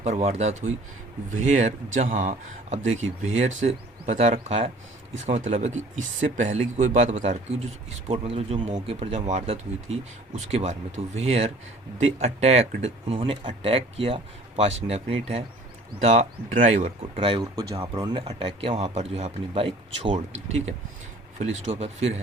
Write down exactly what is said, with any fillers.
पर वारदात हुई। वेयर जहाँ, अब देखिए वेयर से बता रखा है, इसका मतलब है कि इससे पहले की कोई बात बता रखी है, जो स्पॉट मतलब जो मौके पर जब वारदात हुई थी उसके बारे में। तो वेयर दे अटैक्ड, उन्होंने अटैक किया, पास्ट इंडेफिनिट है, द ड्राइवर को, ड्राइवर को जहाँ पर उन्होंने अटैक किया वहाँ पर जो है अपनी बाइक छोड़ दी। ठीक है, फुल स्टॉप है। फिर है